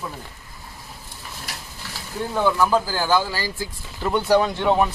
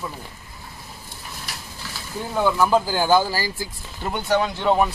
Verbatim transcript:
பண்ணுங்க. ஸ்க்ரீனில் ஒரு நம்பர் தெரியும், அதாவது nine six triple seven zero one